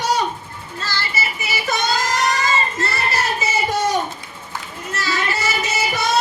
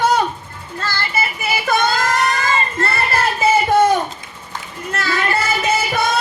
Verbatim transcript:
नाटक देखो, नाटक देखो, नाटक देखो।